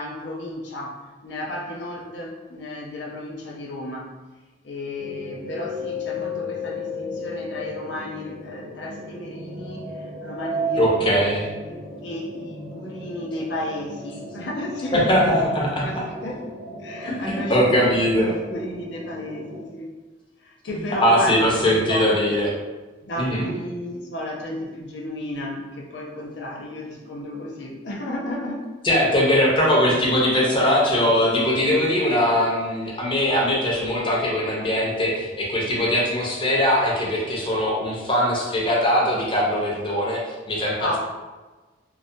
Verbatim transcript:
in provincia, nella parte nord eh, della provincia di Roma. E, però sì, c'è appunto questa distinzione tra i romani eh, trasteverini, romani di Ok. Roma e i burini dei paesi. Sì, così. A noi ci Ho chiamano capito. i burini dei paesi, sì. Che però Ah sì, l'ho guarda, sentito rispondo dire. da Mhm. bulinismo alla gente più genuina, che poi è il contrario, io rispondo così. Certo, è vero, è proprio quel tipo di personaggio, tipo ti devo dire una... A me, a me piace molto anche quell'ambiente e quel tipo di atmosfera, anche perché sono un fan sfegatato di Carlo Verdone, mi fa impazzire. Ah,